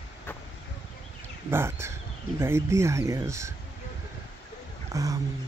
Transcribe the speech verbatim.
But the idea is um,